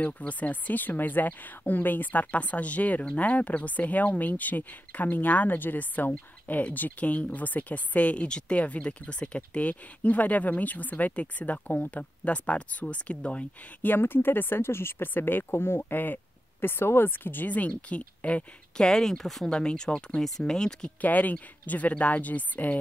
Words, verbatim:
o que você assiste, mas é um bem-estar passageiro, né? Para você realmente caminhar na direção é, de quem você quer ser e de ter a vida que você quer ter. Invariavelmente você vai ter que se dar conta das partes suas que doem. E é muito interessante a gente perceber como é, pessoas que dizem que é, querem profundamente o autoconhecimento, que querem de verdade é,